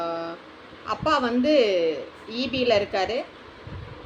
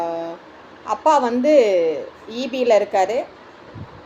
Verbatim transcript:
அப்பா வந்து ஈபியில் இருக்கார்,